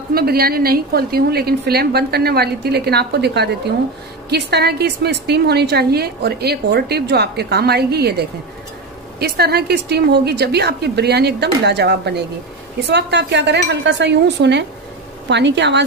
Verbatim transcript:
मैं बिरयानी नहीं खोलती हूँ, लेकिन फ्लेम बंद करने वाली थी, लेकिन आपको दिखा देती हूँ किस तरह की इसमें स्टीम होनी चाहिए। और एक और टिप जो आपके काम आएगी, ये देखें, इस तरह की स्टीम होगी जब भी आपकी बिरयानी एकदम लाजवाब बनेगी। इस वक्त आप क्या करें, हल्का सा यूं सुने, पानी की आवाज